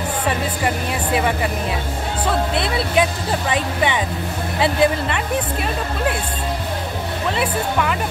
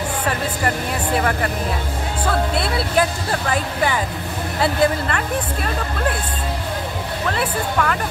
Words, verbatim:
Service करनी है, सेवा करनी है. So they will get to the right path and they will not be scared of police. Police is part of